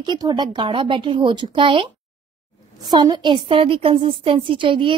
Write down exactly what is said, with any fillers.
कि थोड़ा गाढ़ा बैटर हो चुका है। सानू इस तरह की कंसिस्टेंसी चाहिए